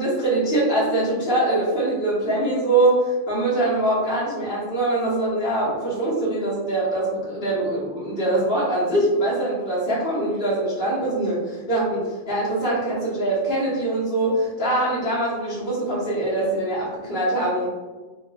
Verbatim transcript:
diskreditiert als der total äh, völlige Plemmi so. Man wird dann überhaupt gar nicht mehr ernst genommen, wenn das so eine ja, Verschwörungstheorie, dass der, das, der, der das Wort an sich, weiß ja nicht, wo das herkommt und wie das entstanden ist. Und, ja, ja, interessant, kennst du J F Kennedy und so. Da haben die damals, wo die schon wussten vom C I A, dass sie den ja abgeknallt haben.